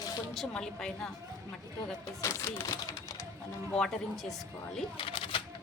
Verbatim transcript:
కొంచెం మళ్ళీ పైన మట్టితో కప్పేసేసి మనం వాటరింగ్ చేసుకోవాలి.